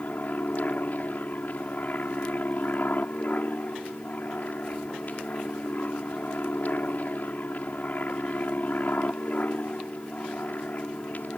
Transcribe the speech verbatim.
(no speech)